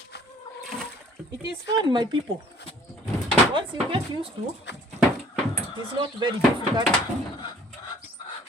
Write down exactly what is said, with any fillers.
It is fun, my people. Once you get used to, it is not very difficult.